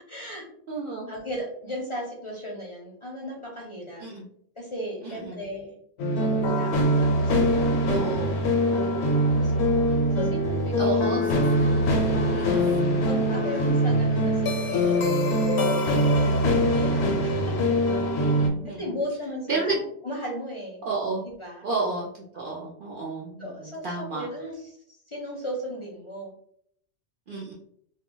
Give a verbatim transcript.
Oo. Ang hirap diyan sa sitwasyon na 'yan, ano napakahirap. Mm. Kasi Mm. siyempre unang-una tapos Oo. ah, sa sitwasyon Oo. Mm. 'pag ako yung sa gano'n na sitwasyon mahirap. Mm, Kasi mm. buo naman Pero sila, nag mahal mo, eh, Oo, 'di ba? oo, totoo, oo, So, mm, so tama. siyempre dun sinong susundin mo? Mm.